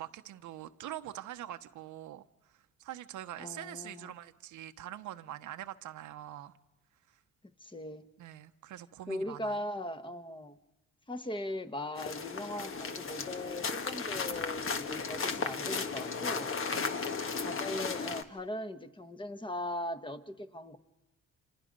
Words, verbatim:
마케팅도 뚫어보자 하셔가지고 사실 저희가 에스엔에스 어, 위주로만 했지 다른 거는 많이 안 해봤잖아요. 그치. 네, 그래서 그 고민이 많아요. 우리가 어 사실 막 유명한 가수 모델 특정대를 거둬서 안 되는 것 같고 다들 어, 다른 이제 경쟁사들 어떻게 광고